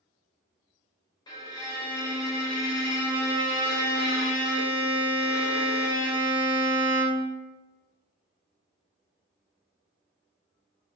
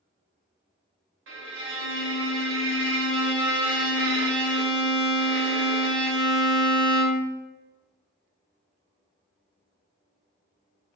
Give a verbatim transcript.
(no speech)